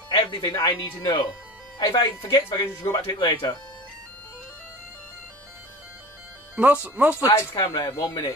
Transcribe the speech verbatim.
everything that I need to know. If I forget, I can just go back to it later. Most, most of the Hides camera, one minute.